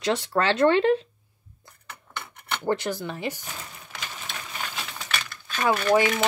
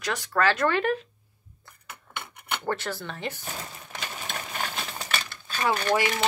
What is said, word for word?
just graduated, which is nice. I have way more